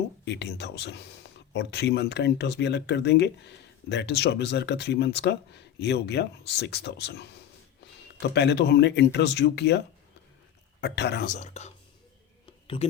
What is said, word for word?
Eighteen thousand, और three month का interest भी अलग कर देंगे, दैट इज़ चौबीस हज़ार का थ्री मंथ्स का, ये हो गया सिक्स थाउजेंड। तो पहले तो हमने इंटरेस्ट ड्यू किया अट्ठारह हज़ार का, क्योंकि